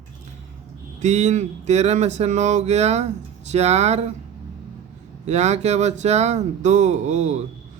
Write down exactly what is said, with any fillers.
तीन, तेरह में से नौ गया चार, यहाँ क्या बचा दो। ओ